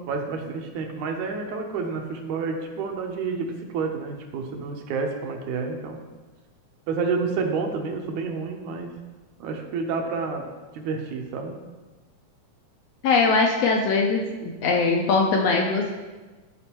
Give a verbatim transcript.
faz bastante tempo, mas é aquela coisa, né? Futebol é tipo andar de, de bicicleta, né? Tipo, você não esquece como é que é, então. Apesar de eu não ser bom também, eu sou bem ruim, mas acho que dá pra divertir, sabe? É, eu acho que às vezes é, importa mais você